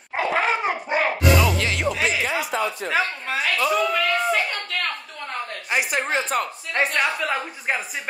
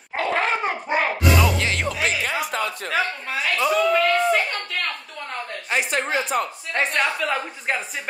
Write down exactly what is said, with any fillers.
I don't have no problem. Oh, yeah, you a big hey, gangster out here. Hey, oh. man, sit him down for doing all that shit. Hey, say real talk. Sit hey, say, I feel like we just got to sit back.